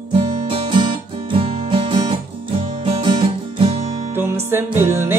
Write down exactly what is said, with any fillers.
तुमसे मिलने